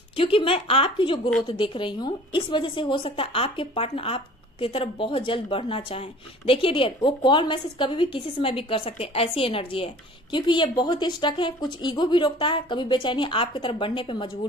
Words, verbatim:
क्योंकि मैं आपकी जो ग्रोथ देख रही हूं, इस वजह से हो सकता है आपके पार्टनर आपकी तरफ बहुत जल्द बढ़ना चाहें। देखिए डियर, वो कॉल मैसेज कभी भी किसी समय भी कर सकते हैं, ऐसी एनर्जी है, क्योंकि ये बहुत ही स्टक है, कुछ ईगो भी रोकता है, कभी बेचैनी आपकी तरफ बढ़ने पे मजबूर